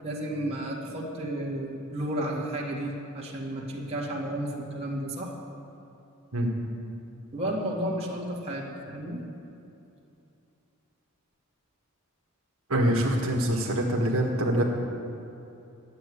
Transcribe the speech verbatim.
لازم تحط بلور على الحاجة دي عشان ما تشجعش على العنف والكلام ده، صح؟ مم. يبقى الموضوع مش ألطف حاجة، فاهمني؟ أنا شفت مسلسلات قبل كده بتعمل